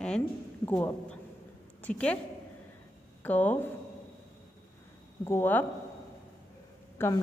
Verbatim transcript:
And go up, ठीक है। Curve, go up,